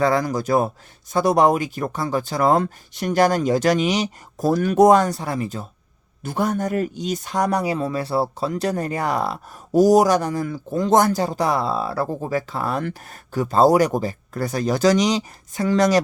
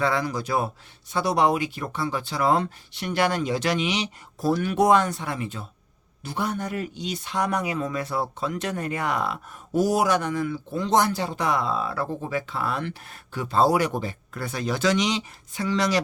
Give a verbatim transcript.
라는 거죠. 사도 바울이 기록한 것처럼 신자는 여전히 곤고한 사람이죠. 누가 나를 이 사망의 몸에서 건져내랴. 오라 나는 공고한 자로다 라고 고백한 그 바울의 고백. 그래서 여전히 생명의